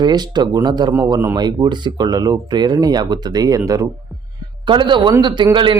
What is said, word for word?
ಶ್ರೇಷ್ಠ ಗುಣಧರ್ಮವನ್ನು ಮೈಗೂಡಿಸಿಕೊಳ್ಳಲು ಪ್ರೇರಣೆಯಾಗುತ್ತದೆ ಎಂದರು. ಕಳೆದ ಒಂದು ತಿಂಗಳಿನ